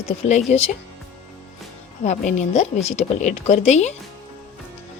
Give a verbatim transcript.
તો ફૂલાઈ ગયો છે। હવે આપણે એની અંદર વેજીટેબલ એડ કરી દઈએ।